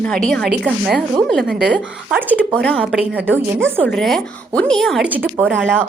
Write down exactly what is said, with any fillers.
அடியை அடிக்காம ரூம்ல வந்து அடிச்சுட்டு போறா அப்படின்னதும் என்ன சொல்ற, உன்னையே அடிச்சுட்டு போறாளா